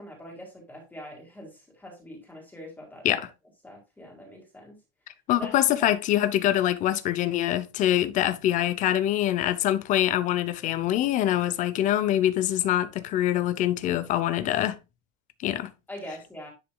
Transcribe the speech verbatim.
on that, but I guess like the F B I has has to be kind of serious about that Yeah. stuff. Yeah, that makes sense. Well, That plus the fact you have to go to like West Virginia to the F B I Academy. And at some point, I wanted a family. And I was like, you know, maybe this is not the career to look into if I wanted to, you know. I guess, yeah.